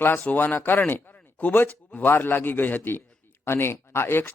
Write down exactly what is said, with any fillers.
class હોવાના કારણે ખૂબ જ વાર લાગી ગઈ હતી અને આ એક